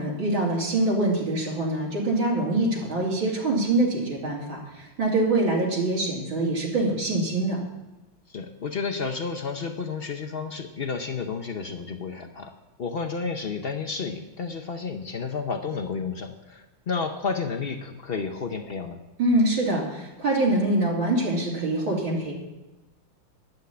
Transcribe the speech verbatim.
遇到了新的问题的时候呢，就更加容易找到一些创新的解决办法，那对未来的职业选择也是更有信心的。是，我觉得小时候尝试不同学习方式，遇到新的东西的时候就不会害怕。我换专业时也担心适应，但是发现以前的方法都能够用上。那跨界能力可不可以后天培养呢？嗯，是的，跨界能力呢完全是可以后天培